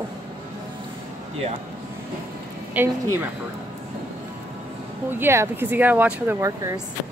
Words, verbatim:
Yeah. And it's a team effort. Well, yeah, because you gotta watch for the workers.